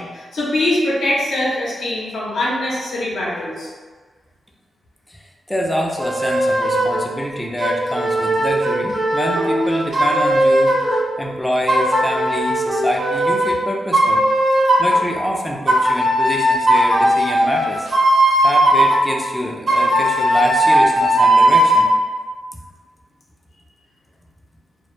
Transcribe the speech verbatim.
So, peace protects self esteem from unnecessary battles. There's also a sense of responsibility that comes with luxury. When people depend on you, employees, family, society, you feel purposeful. Luxury often puts you in positions where decision matters. That weight gives you uh, gives your life seriousness and direction.